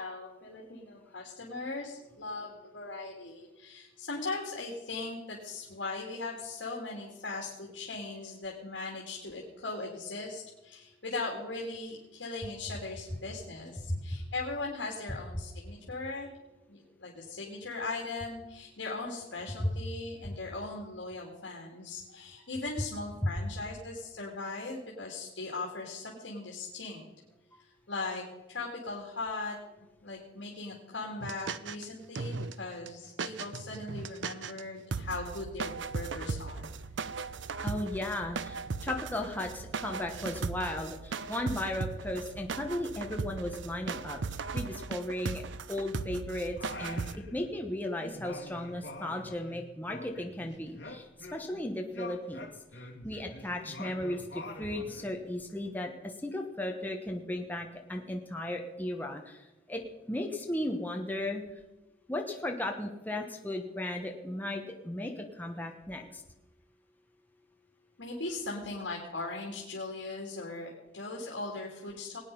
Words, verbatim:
Filipino customers love variety. Sometimes I think that's why we have so many fast food chains that manage to e- coexist without really killing each other's business. Everyone has their own signature, like the signature item, their own specialty, and their own loyal fans. Even small franchises survive because they offer something distinct like Tropical Hot, like making a comeback recently because people suddenly remembered how good their burgers are. Oh yeah, Tropical Hut's comeback was wild. One viral post and suddenly everyone was lining up, rediscovering old favorites, and it made me realize how strong nostalgia ma- marketing can be, especially in the Philippines. We attach memories to food so easily that a single photo can bring back an entire era. It makes me wonder which forgotten fast food brand might make a comeback next. Maybe something like Orange Julius or those older food